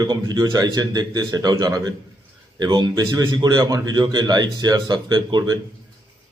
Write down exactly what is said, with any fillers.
এরকম ভিডিও চাইছেন দেখতে সেটাও জানাবেন এবং বেশি বেশি করে আমার ভিডিওকে লাইক শেয়ার সাবস্ক্রাইব করবেন।